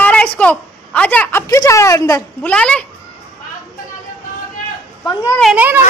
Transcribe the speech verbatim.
आ रहा है इसको, आजा। अब क्यों जा रहा है अंदर, बुला ले। पंगे लेने ना